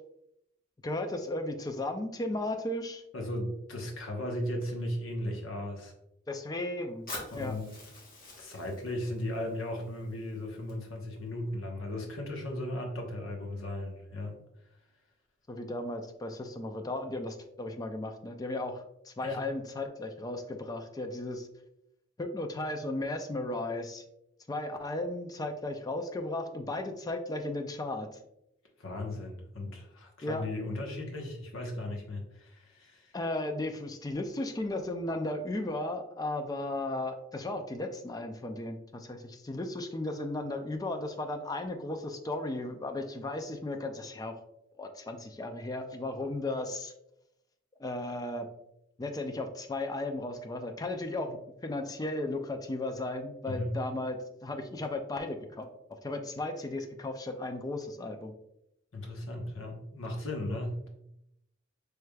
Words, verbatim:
Gehört das irgendwie zusammen thematisch? Also das Cover sieht jetzt ziemlich ähnlich aus. Deswegen, ja. Zeitlich sind die Alben ja auch nur irgendwie so fünfundzwanzig Minuten lang. Also es könnte schon so eine Art Doppelalbum sein, ja. So wie damals bei System of a Down, die haben das, glaube ich, mal gemacht, ne? Die haben ja auch zwei Echt? Alben zeitgleich rausgebracht. Ja, dieses Hypnotize und Mesmerize. Zwei Alben zeitgleich rausgebracht und beide zeitgleich in den Charts. Wahnsinn. Und klangen ja. die unterschiedlich? Ich weiß gar nicht mehr. Äh, nee, stilistisch ging das ineinander über, aber das war auch die letzten Alben von denen tatsächlich. Stilistisch ging das ineinander über und das war dann eine große Story, aber ich weiß nicht mehr ganz, das ist ja auch oh, zwanzig Jahre her, warum das äh, letztendlich auch zwei Alben rausgebracht hat. Kann natürlich auch finanziell lukrativer sein, weil mhm. damals habe ich, ich habe halt beide gekauft. Ich habe halt zwei C Ds gekauft statt ein großes Album. Interessant, ja. Macht Sinn, ne?